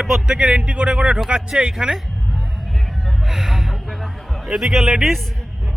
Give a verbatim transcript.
প্রত্যেকের এন্ট্রি করে করে ঢোকাচ্ছে এইখানে। এদিকে লেডিস